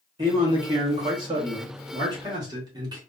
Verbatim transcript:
came on the cairn quite suddenly, marched past it, and